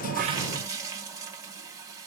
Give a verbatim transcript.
(no speech)